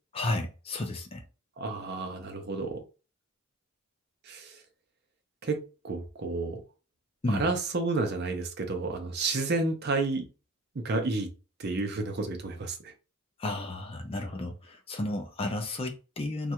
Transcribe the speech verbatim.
はい、そうですね。ああ、なるほど。結構こう、うん。争うなじゃないですけど、あの、自然体がいいっていう風なこと言うと思いますね。ああ、なるほど。その争いっていうの